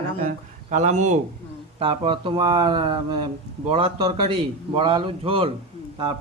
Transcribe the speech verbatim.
কালামুগ, তারপর তোমার বড়ার তরকারি, বড়া আলুর ঝোল, তারপর